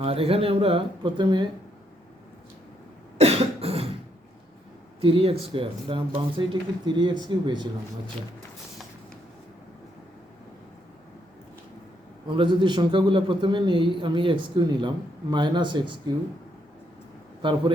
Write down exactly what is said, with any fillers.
আর এখানে আমরা প্রথমে থ্রি এক্স স্কোয়ার বাম সাইডে কি থ্রি এক্স কিউ পেয়েছিলাম। আচ্ছা, আমরা যদি সংখ্যাগুলো প্রথমে নেই, আমি এক্স কিউ নিলাম, মাইনাস এক্স কিউ, তারপরে